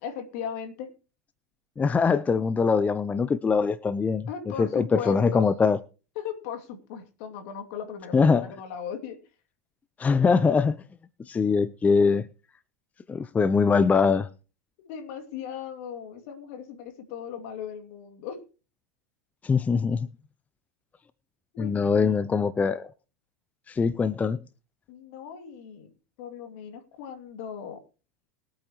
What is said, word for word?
Efectivamente. Todo el mundo la odiamos, menos que tú la odias también. Ay, Ese, por el personaje como supuesto. tal. Por supuesto, no conozco la primera persona que no la odie. Sí, es que fue muy malvada. Demasiado. Esa mujer se merece todo lo malo del mundo. No, y me- Cuéntame. como que, sí, cuéntame. No, y por lo menos cuando